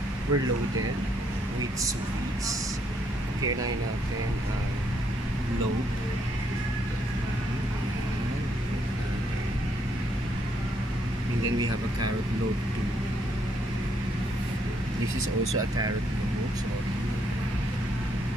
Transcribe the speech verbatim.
We're loaded with sweets. Kinain natin ang loaf. And then we have a carrot loaf too. This is also a carrot loaf. So